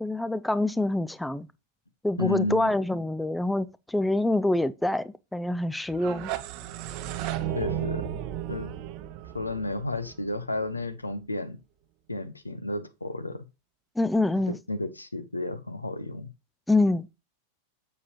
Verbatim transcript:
就是它的刚性很强，就不会断什么的，嗯、然后就是硬度也在，感觉很实用。除了梅花旗，就还有那种扁扁平的头的，嗯嗯嗯，那个旗子也很好用。嗯。